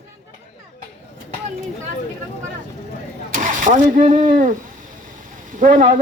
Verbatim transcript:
आणि गेली दोन हजार